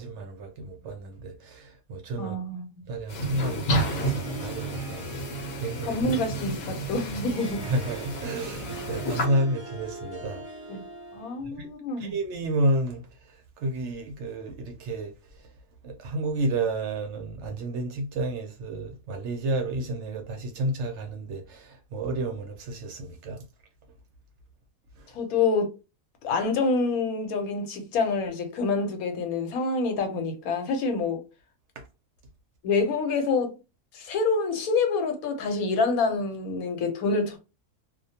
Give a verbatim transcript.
십만 원밖에 못 받는데 뭐 저는 아. 달에 한 십만 원 전문가시니까 또 감사하게 지냈습니다. 아. 피디님은 거기 그 이렇게 한국이라는 안정된 직장에서 말레이시아로 이전해가 다시 정착하는데 뭐 어려움은 없으셨습니까? 저도 안정적인 직장을 이제 그만두게 되는 상황이다 보니까 사실 뭐 외국에서 새로운 신입으로 또 다시 일한다는 게 돈을